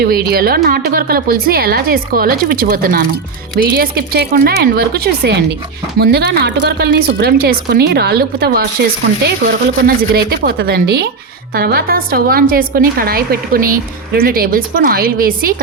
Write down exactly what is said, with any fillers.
ఈ వీడియోలో నాటుకొరకల పులుసు ఎలా చేసుకోవాలో చూపించబోతున్నాను. వీడియో స్కిప్ చేయకుండా ఎండ్ వరకు చూసేయండి. ముందుగా నాటుకొరకల్ని శుభ్రం చేసుకుని రాళ్ళుప్పుతో వాష్ చేసుకుంటే కొరకలకున్న జిగురైతే పోతుందండి. తర్వాత స్టవ్ ఆన్ చేసుకుని కడాయి పెట్టుకుని రెండు టేబుల్ స్పూన్ ఆయిల్ వేసి